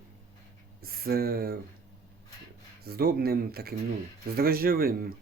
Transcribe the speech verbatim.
з здобним таким, ну, з дрожжевим